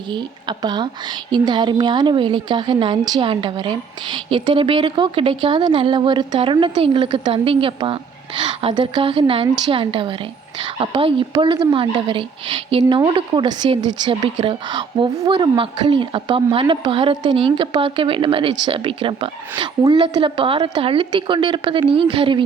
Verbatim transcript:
அப்பா, இந்த அருமையான வேலைக்காக நன்றி ஆண்டவரே. எத்தனை பேருக்கோ கிடைக்காத நல்ல ஒரு தருணத்தை எங்களுக்கு தந்தீங்கப்பா, அதற்காக நன்றி ஆண்டவரே. அப்பா, இப்பொழுதும் ஆண்டவரே, என்னோடு கூட சேர்ந்து ஜபிக்கிற ஒவ்வொரு மக்களின் அப்பா மன பாரத்தை நீங்கள் பார்க்க வேண்டும் என்று ஜபிக்கிறப்பா. உள்ளத்தில் பாரத்தை அழுத்தி கொண்டு இருப்பதை நீங்கள் அறிவீங்க